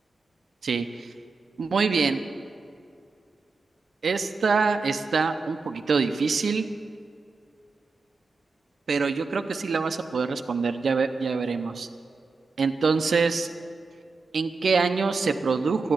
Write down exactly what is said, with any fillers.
Sí, muy bien. Esta está un poquito difícil, pero yo creo que sí la vas a poder responder, ya ve- ya veremos. Entonces, ¿en qué año se produjo